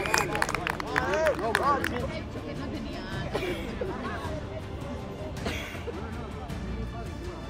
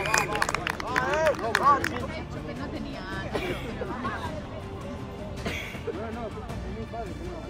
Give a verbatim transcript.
No, no, tú estás muy padre.